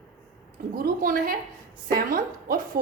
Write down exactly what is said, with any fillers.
गुरु कौन है? सेवंथ और फोर्थ